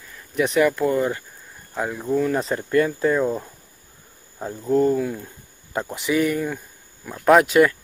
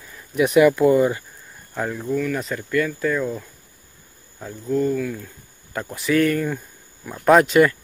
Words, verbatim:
ya sea por alguna serpiente o algún tacocín, mapache.